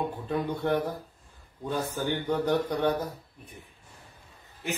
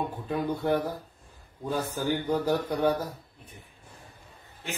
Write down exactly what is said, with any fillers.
घुटन दुख रहा था, पूरा शरीर दर्द कर रहा था जी।